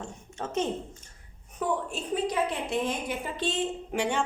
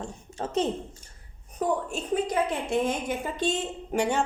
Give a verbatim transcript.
okay, तो इसमें क्या कहते हैं, जैसा कि मैंने